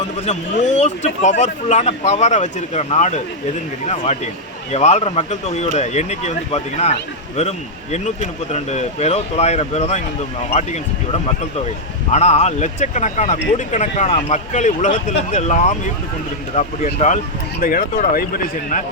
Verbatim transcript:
வந்து பார்த்தீங்கன்னா மோஸ்ட் பவர்ஃபுல்லான பவரை வச்சிருக்கிற நாடு எதுன்னு கேட்டிங்கன்னா வாட்டிகன். இங்கே வாழ்கிற மக்கள் தொகையோட எண்ணிக்கை வந்து பார்த்தீங்கன்னா வெறும் எண்ணூற்றி முப்பத்தி ரெண்டு பேரோ தொள்ளாயிரம் பேரோ தான் இங்கே இந்த வாட்டிகன் சிட்டியோட மக்கள் தொகை. ஆனால் லட்சக்கணக்கான கோடிக்கணக்கான மக்களை உலகத்திலிருந்து எல்லாம் ஈர்த்து கொண்டிருக்கின்றது. அப்படி என்றால் இந்த இடத்தோட வைப்ரேஷன் என்ன?